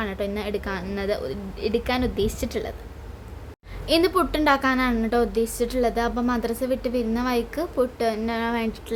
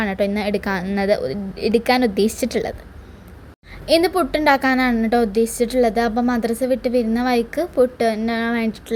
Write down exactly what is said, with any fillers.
ആണ് കേട്ടോ ഇന്ന് എടുക്കാവുന്നത് എടുക്കാൻ ഉദ്ദേശിച്ചിട്ടുള്ളത്. ഇന്ന് പുട്ടുണ്ടാക്കാനാണ് കേട്ടോ ഉദ്ദേശിച്ചിട്ടുള്ളത്. അപ്പോൾ മദ്രസ വിട്ട് വരുന്ന വഴിക്ക് പുട്ടിന് വേണ്ടിയിട്ടുള്ള